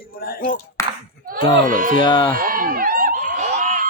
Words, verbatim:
cao rồi thia